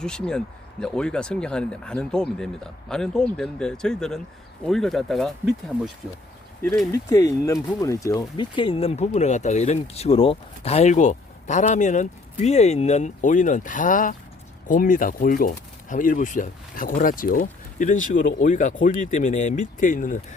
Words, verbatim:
주시면 이제 오이가 성장하는데 많은 도움이 됩니다. 많은 도움이 되는데 저희들은 오이를 갖다가 밑에 한번 보십시오. 이런 밑에 있는 부분 있죠. 밑에 있는 부분을 갖다가 이런 식으로 달고 달하면은 위에 있는 오이는 다 곱니다. 골고 한번 읽어보시죠. 다 골았지요. 이런 식으로 오이가 골기 때문에 밑에 있는